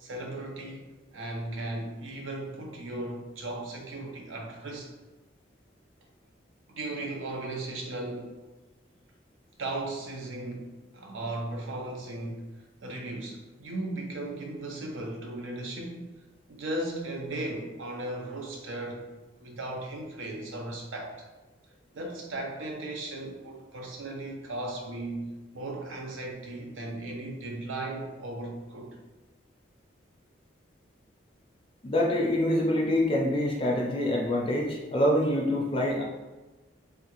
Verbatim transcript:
celebrity and can even put your job security at risk during organizational downsizing or performing reviews. You become invisible to leadership, just a name on a roster without influence or respect. That stagnation would personally cause me more anxiety than any deadline over could. That invisibility can be strategy advantage, allowing you to fly